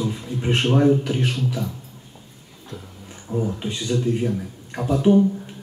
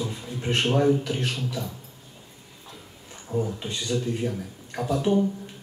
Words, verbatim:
и пришивают три шунта. Вот, то есть из этой вены. А потом